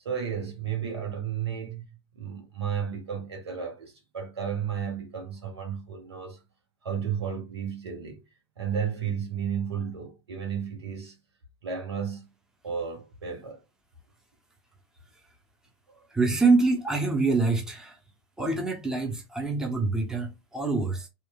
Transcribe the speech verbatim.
So yes, maybe alternate mm, Maya become a therapist, but current Maya becomes someone who knows how to hold grief gently, and that feels meaningful too, even if it is glamorous or paper. Recently, I have realized alternate lives aren't about better or worse.